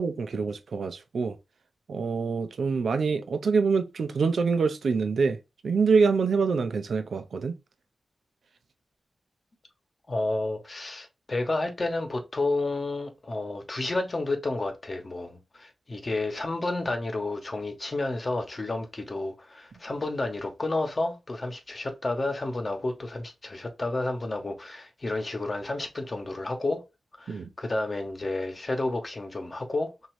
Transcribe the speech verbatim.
좀 기르고 싶어 가지고 어 좀 많이 어떻게 보면 좀 도전적인 걸 수도 있는데 좀 힘들게 한번 해 봐도 난 괜찮을 것 같거든. 어, 내가 할 때는 보통 어, 두 시간 정도 했던 것 같아. 뭐 이게 삼 분 단위로 종이 치면서 줄넘기도 삼 분 단위로 끊어서 또 삼십 초 쉬었다가 삼 분 하고 또 삼십 초 쉬었다가 삼 분 하고 이런 식으로 한 삼십 분 정도를 하고 음. 그 다음에 이제 섀도우 복싱 좀 하고